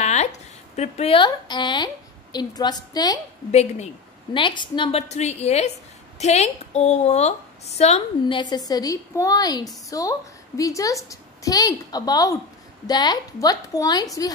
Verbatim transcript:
that prepare an interesting beginning. Next, number three is think over some necessary points. So we just think about that what points we